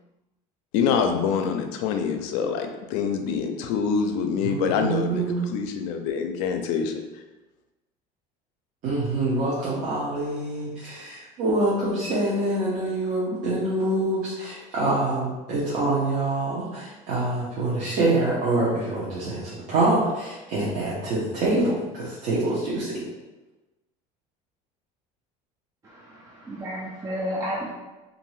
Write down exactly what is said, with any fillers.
You know, I was born on the twentieth, so like things be in twos with me, but I know the completion of the incantation. Mm-hmm. Welcome, Ollie. Welcome, Shannon. I know you were in the moves. Um, it's on y'all. Uh, if you want to share, or if you want to just answer the prompt and add to the table, because the table is juicy. Gratitude. I